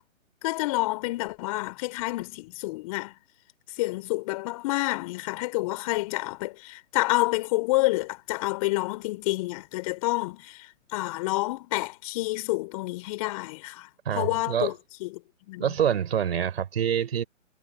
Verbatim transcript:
ก็จะร้องเป็นแบบว่าคล้ายๆเหมือนเสียงสูงอ่ะเสียงสูงแบบมากๆเนี่ยค่ะถ้าเกิดว่าใครจะเอาไปจะเอาไป cover หรือจะเอาไปร้องจริงๆอ่ะก็จะต้องอ่าร้องแตะคีย์สูงตรงนี้ให้ได้ค่ะอ่าเพราะว่าแล้วตัวคีย์ตรงนี้มันแล้วส่วนส่วนเนี้ยครับที่ที่